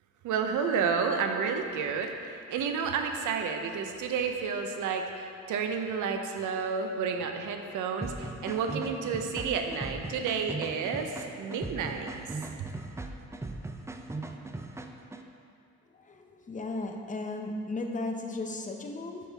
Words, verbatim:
Well, hello, I'm really good. And you know, I'm excited because today feels like turning the lights low, putting out headphones, and walking into a city at night. Today is midnight. Yeah, and Midnights is just such a mood.